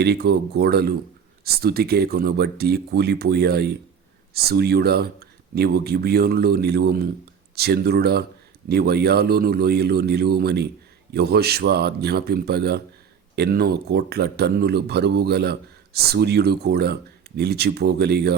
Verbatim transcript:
యెరికో గోడలు స్తుతికేకను బట్టి కూలిపోయాయి. సూర్యుడా, నీవు గిబియోనులో నిలువము, చంద్రుడా, నీవు అయ్యాలోను లోయలో నిలువమని యెహోషువ ఆజ్ఞాపింపగా ఎన్నో కోట్ల టన్నులు బరువు గల సూర్యుడు కూడా నిలిచిపోగలిగా.